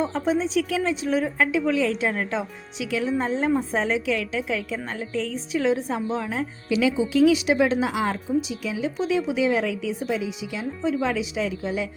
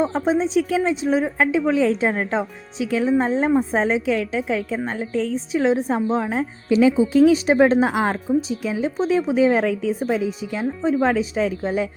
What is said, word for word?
അപ്പോൾ ഇന്ന് ചിക്കൻ വെച്ചുള്ളൊരു അടിപൊളി ഐറ്റമാണ് കേട്ടോ. ചിക്കനിൽ നല്ല മസാലയൊക്കെ ആയിട്ട് കഴിക്കാൻ നല്ല ടേസ്റ്റുള്ളൊരു സംഭവമാണ്. പിന്നെ കുക്കിംഗ് ഇഷ്ടപ്പെടുന്ന ആർക്കും ചിക്കനിൽ പുതിയ പുതിയ വെറൈറ്റീസ് പരീക്ഷിക്കാൻ ഒരുപാട് ഇഷ്ടമായിരിക്കും അല്ലേ.